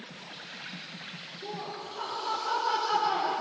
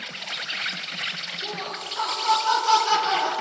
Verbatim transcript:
(no speech)